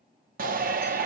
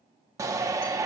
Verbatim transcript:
(no speech)